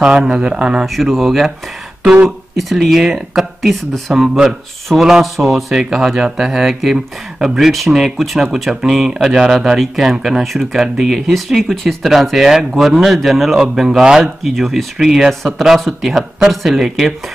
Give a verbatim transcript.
तार नजर आना शुरू हो गया। तो इसलिए इकतीस दिसंबर सोलह सौ से कहा जाता है कि ब्रिटिश ने कुछ ना कुछ अपनी इजारादारी कायम करना शुरू कर दी है। हिस्ट्री कुछ इस तरह से है, गवर्नर जनरल ऑफ बंगाल की जो हिस्ट्री है सत्रह सौ तिहत्तर से लेके